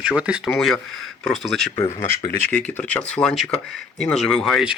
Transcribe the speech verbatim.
Тому я просто зачепив на шпилечки, які торчать з фланчика, і наживив гаєчки.